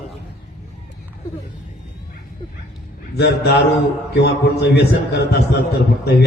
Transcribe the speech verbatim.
जर दारू किंवा कोणतं व्यसन करत असाल तर फक्त